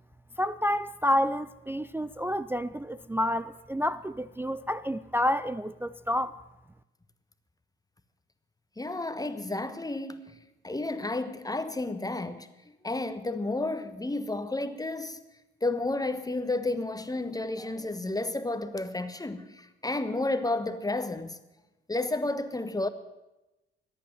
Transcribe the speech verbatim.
Sometimes silence, patience, or a gentle smile is enough to diffuse an entire emotional storm. Yeah, exactly. Even I I think that. And the more we walk like this, the more I feel that the emotional intelligence is less about the perfection and more about the presence, less about the control